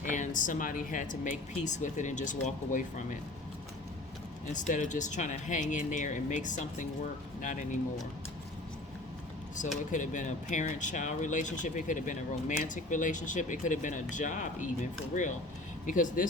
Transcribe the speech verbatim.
and somebody had to make peace with it and just walk away from it. Instead of just trying to hang in there and make something work, not anymore. So it could have been a parent-child relationship. It could have been a romantic relationship. It could have been a job even, for real. Because this